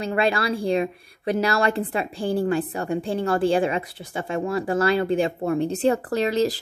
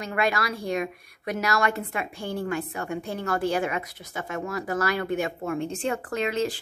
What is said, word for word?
right on here, but now I can start painting myself and painting all the other extra stuff I want. The line will be there for me. Do you see how clearly it shows?